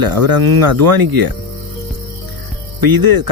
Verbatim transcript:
അവരങ്ങ് അധ്വാനിക്കുക. അപ്പം ഇത്